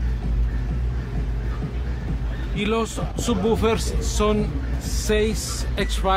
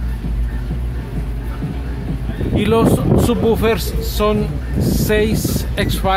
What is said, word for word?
Y los subwoofers son seis X cinco